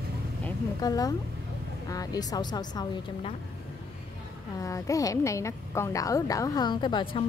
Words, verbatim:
hẻm không có lớn, à, đi sâu sâu sâu vô trong đó. À, cái hẻm này nó còn đỡ đỡ hơn cái bờ sông